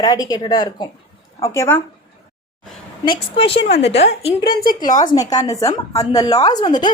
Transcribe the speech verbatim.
எராடிகேட்டடாக இருக்கும். ஓகேவா? Next question வந்துட்டு இன்ட்ரின்சிக் லாஸ் மெக்கானிசம். அந்த லாஸ் வந்துட்டு